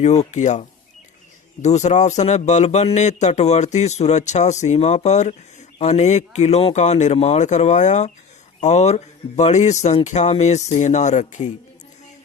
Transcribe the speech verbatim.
योग किया। दूसरा ऑप्शन है बलबन ने तटवर्ती सुरक्षा सीमा पर अनेक किलों का निर्माण करवाया और बड़ी संख्या में सेना रखी।